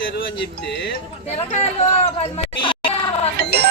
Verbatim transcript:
అని చెప్తే